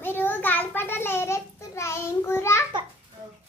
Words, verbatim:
మీరు గాలిపటాలు ఏరేస్తుర్రా? ఏం కూర?